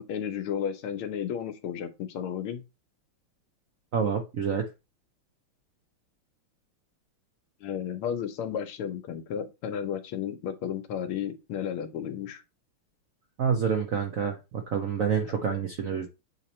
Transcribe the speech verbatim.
en üzücü olay sence neydi? Onu soracaktım sana bugün. Tamam, güzel. Ee, hazırsan başlayalım kanka. Fenerbahçe'nin bakalım tarihi nelerle doluymuş. Hazırım kanka. Bakalım ben en çok hangisini